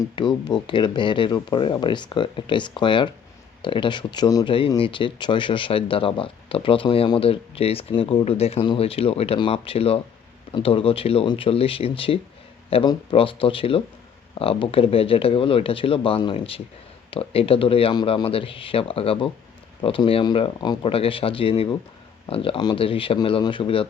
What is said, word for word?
Into বুকের ভেরের উপরে আবার একটা স্কোয়ার। তো এটা সূত্র অনুযায়ী নিচে ছয়শো ষাট দ্বারা ভাগ। তো প্রথমে আমাদের যে স্ক্রিনে গরুটি দেখানো হয়েছিল ওইটার মাপ ছিল, দৈর্ঘ্য ছিল উনচল্লিশ ইঞ্চি এবং প্রস্থ ছিল বুকের ভের যেটাকে বলে ওইটা ছিল বাহান্ন ইঞ্চি। তো এটা ধরেই আমরা আমাদের হিসাব আগাবো। প্রথমে আমরা অঙ্কটাকে সাজিয়ে নিব আমাদের হিসাব মেলানোর সুবিধার্থে।